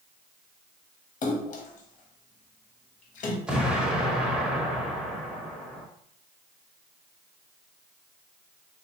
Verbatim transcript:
(no speech)